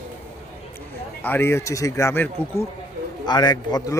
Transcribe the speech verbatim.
আর এই হচ্ছে সেই গ্রামের পুকুর। আর এক ভদ্রলোক